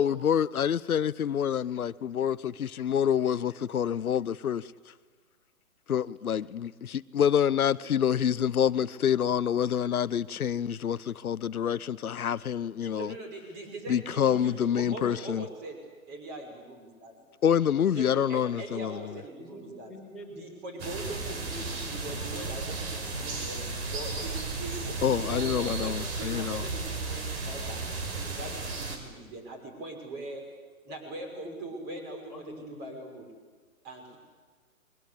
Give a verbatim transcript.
Uboro, I didn't say anything more than like Boruto Kishimoto was what's it called involved at first. Like he, whether or not you know his involvement stayed on, or whether or not they changed what's it called the direction to have him you know become the main person. Or in the movie, I don't know understand about the movie. Oh, I didn't know about that one. I didn't know. At the point where that where Naruto wanted to do Baryon, and